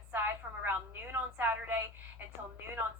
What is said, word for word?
Side from around noon on Saturday until noon on